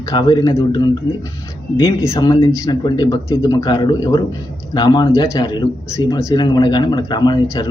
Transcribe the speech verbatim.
కావేరీ నది ఒడ్డున ఉంటుంది. దీనికి సంబంధించినటువంటి భక్తి ఉద్యమకారుడు ఎవరు? రామానుజాచార్యులు. శ్రీ శ్రీరంగం అనగానే మనకు రామానుజాచార్యులు